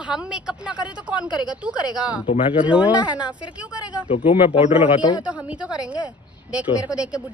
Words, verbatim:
हम मेकअप ना करें तो कौन करेगा? तू करेगा। तो मैं कर लूंगा है ना, फिर क्यों करेगा? तो क्यों मैं पाउडर लगाता हूँ तो हम ही तो करेंगे। देख तो... मेरे को देख के